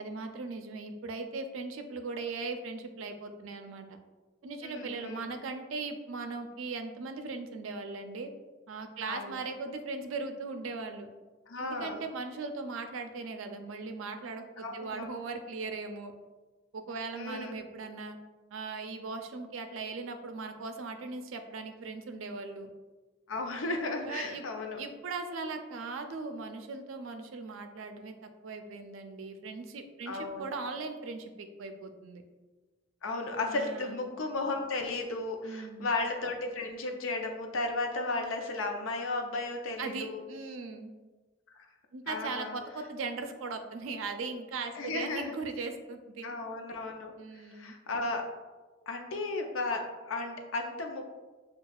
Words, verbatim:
అది మాత్రం నిజమే. ఇప్పుడైతే ఫ్రెండ్‌షిప్‌లు గూడా ఏఐ ఫ్రెండ్‌షిప్‌లు అయిపోతున్నాయన్నమాట. చిన్న చిన్న హ్మ్. పిల్లలు మనకంటే మనకి ఎంతమంది ఫ్రెండ్స్ ఉండేవాళ్ళండి. ఆహ్, క్లాస్ అవును. మారే కొద్దీ ఫ్రెండ్స్ పెరుగుతూ ఉండేవాళ్ళు. ఎందుకంటే ఆ! మనుషులతో మాట్లాడితేనే గదా! మళ్ళీ మాట్లాడకపోతే వాడు అవునవును. హోంవర్క్ క్లియరేమో. ఒకవేళ మనం హ్మ్. ఎప్పుడన్నా ఆహ్, ఈ వాష్‌రూమ్‌కి అట్లా ఎళ్ళినప్పుడు మన కోసం అటెండెన్స్ చెప్పడానికి ఫ్రెండ్స్ ఉండేవాళ్ళు. అవును. ఆ! ఇప్ అవును. ఇప్పుడసలలా కాదు. మనుషులతో మనుషులు మాట్లాడడమే తక్కువైపోయిందండి. ఫ్రెండ్‌షిప్ ఫ్రెండ్‌షిప్ అవును. కూడా ఆన్‌లైన్ ఫ్రెండ్‌షిప్ ఎక్కువైపోతుంది. అవును. అసలు త్ ఆ! ముక్కు, మొహం తెలీదు. హ్మ్. వాళ్ళతోటి ఫ్రెండ్‌షిప్ చేయడము. తర్వాత వాళ్ళసలు అమ్మాయో, అబ్బాయో అది. తెలీదు. హ్మ్. ఇంకా చాలా ఆ! కొత్త కొత్త జెండర్స్ కూడా వస్తున్నాయి. అదే ఇంకా ఆశ్చర్యానికి గురి చేస్తుంది. అవునవును. హ్మ్. ఆహ్, అంటే వ అంటే అంత ము